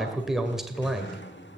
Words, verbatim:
Life would be almost a blank.